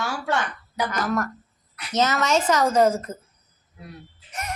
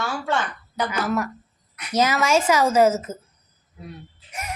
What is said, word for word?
ஆமா என் வயசு ஆகுது அதுக்கு.